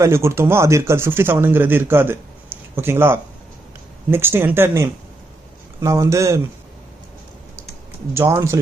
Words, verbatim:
Value கொடுத்தோமோ அது இருக்காது, fifty செவனுங்கிறது இருக்காது. ஓகேங்களா. நெக்ஸ்ட் என்டர் நேம், நான் வந்து ஜான் சொல்லி